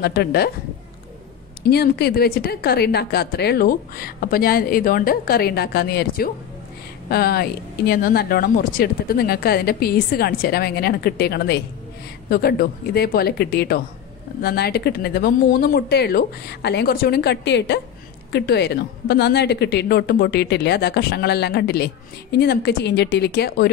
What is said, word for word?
എന്നിട്ടുണ്ട്. ഇനി നമുക്ക് ഇത് വെച്ചിട്ട് കറി ഉണ്ടാക്കുക, അത്രയേ ഉള്ളൂ. അപ്പോൾ ഞാൻ ഇതുകൊണ്ട് കറി ഉണ്ടാക്കാമെന്ന് വിചാരിച്ചു. ഇനി ഒന്ന് നല്ലോണം മുറിച്ചെടുത്തിട്ട് നിങ്ങൾക്ക് അതിൻ്റെ പീസ് കാണിച്ചു തരാം എങ്ങനെയാണ് കിട്ടിയേക്കണതേ. ഇത് കണ്ടോ, ഇതേപോലെ കിട്ടിയിട്ടോ, നന്നായിട്ട് കിട്ടണത്. ഇപ്പം മൂന്ന് മുട്ടയേ ഉള്ളൂ, അല്ലെങ്കിൽ കുറച്ചുകൂടി കട്ടിയായിട്ട് കിട്ടുമായിരുന്നു. അപ്പം നന്നായിട്ട് കിട്ടിയിട്ടുണ്ട്, ഒട്ടും പൊട്ടിയിട്ടില്ല. അതാ കഷ്ണങ്ങളെല്ലാം കണ്ടില്ലേ. ഇനി നമുക്ക് ചീഞ്ചട്ടിയിലേക്ക് ഒരു